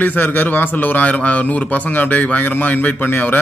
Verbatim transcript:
sir இருக்காரு வாசல்ல ஒரு ஆயிரம் நூறு பசங்க அப்படியே பயங்கரமா இன்வைட் பண்ணி அவரை